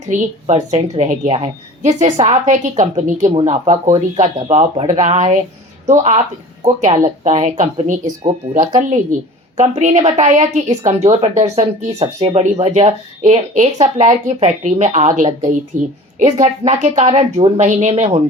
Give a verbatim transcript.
Three percent रह गया है, जिससे साफ है कि कंपनी के मुनाफाखोरी का दबाव बढ़ रहा है। तो आपको क्या लगता है, कंपनी इसको पूरा कर लेगी? कंपनी ने बताया कि इस कमज़ोर प्रदर्शन की सबसे बड़ी वजह एक सप्लायर की फैक्ट्री में आग लग गई थी। इस घटना के कारण जून महीने में